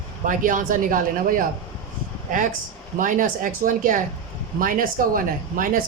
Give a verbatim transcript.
बाकी आंसर निकाल लेना भाई आप। एक्स माइनस एक्स वन क्या है, माइनस का वन है, माइनस